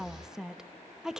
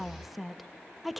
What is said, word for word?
said, "I